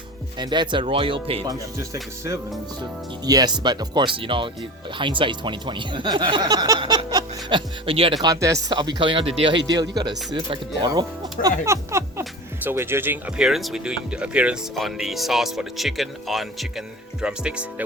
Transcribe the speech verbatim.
And that's a royal pain. Why don't you just take a sieve and just... Yes, but of course, you know, hindsight is twenty twenty. When you had a contest, I'll be coming up to Dale. Hey Dale, you got a sieve I can borrow? Yeah, right. So we're judging appearance. We're doing the appearance on the sauce for the chicken on chicken drumsticks.